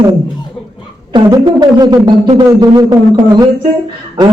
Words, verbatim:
তাদেরকেও পর্যায়কে বাধ্য করে দলীয়করণ করা হয়েছে।